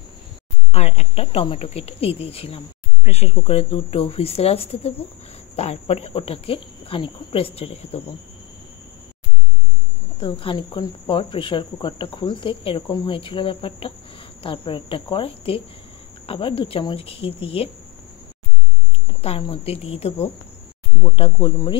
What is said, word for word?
আর একটা টমেটো কেটে দিয়ে দিয়েছিলাম। প্রেসার কুকারে দুটো হুইসেল আসতে দেবো, তারপরে ওটাকে খানিকক্ষণ রেস্টে রেখে দেবো। তো খানিকক্ষণ পর প্রেসার কুকারটা খুলতে এরকম হয়েছিল ব্যাপারটা। তারপর একটা কড়াইতে আবার দু চামচ ঘি দিয়ে তার মধ্যে দিয়ে দেবো গোটা গোলমরিচ